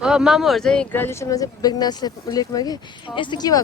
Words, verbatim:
मामुहरू चाहिँ ग्रेजुएसनमा चाहिँ बेगनास लेकमा कि यस्तो के भएको